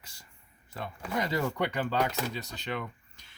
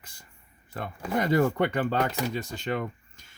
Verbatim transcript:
So I'm going to do a quick unboxing just to show